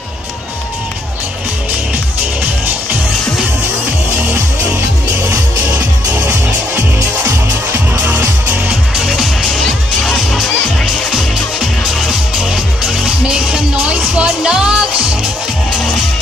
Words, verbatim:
Make some noise for Naksh.